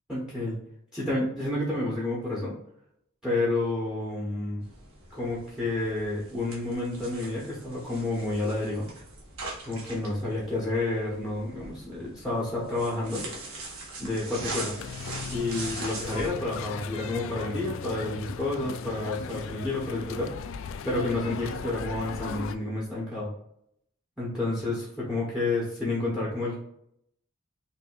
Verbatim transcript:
okey. Sí, también, yo siento que también pasé como por eso, pero, mm, como que un momento en mi vida que estaba como muy a la deriva, como que no sabía qué hacer, no, digamos, eh, estaba estaba trabajando de cualquier cosa. Y lo que saliera trabajaba, y era como para el día, para ver mis cosas, para estar tranquilo, para disfrutar, pero que no sentía que estuviera como avanzando, sentía como estancado. Entonces fue como que sin encontrar como el